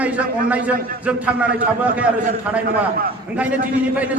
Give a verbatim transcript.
अननायजों जों थांनानै थाबोआखै आरो जों थानाय नङा। ओंखायनो दिनैनिफ्राय